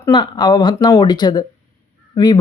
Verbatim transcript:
അവഭഗ്നം ഓടിച്ചത്. വിഭു